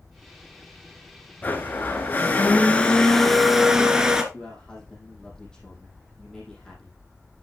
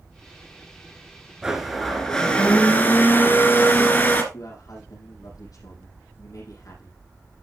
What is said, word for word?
You are a husband, lovely children. You may be happy.